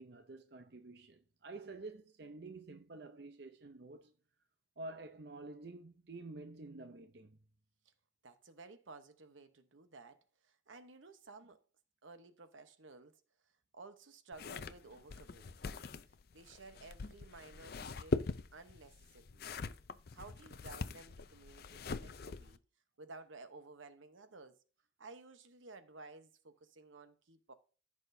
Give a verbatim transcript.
others' contribution. I suggest sending simple appreciation notes or acknowledging teammates in the meeting. That's a very positive way to do that. And you know, some early professionals also struggle with overcommunication. They share every minor update unnecessarily. How do you guide them to communicate effectively without overwhelming others? I usually advise focusing on key po-